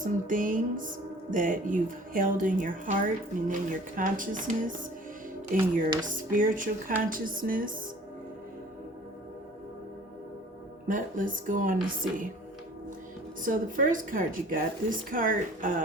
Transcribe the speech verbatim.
some things that you've held in your heart and in your consciousness, in your spiritual consciousness. But let's go on to see. So the first card you got, this card uh,